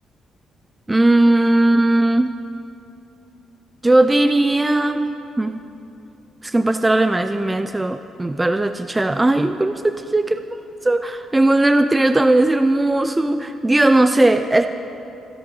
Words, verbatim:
Mm, yo diría... mm, Es que un pastor alemán es inmenso. Un perro salchicha. Ay, un perro salchicha, qué hermoso. Un golden retriever también es hermoso. Dios, no sé.